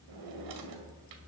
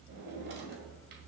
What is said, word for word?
(no speech)